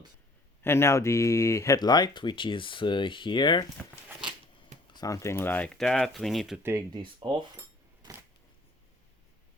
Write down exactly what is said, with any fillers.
And now the headlight, which is uh, here, something like that. We need to take this off.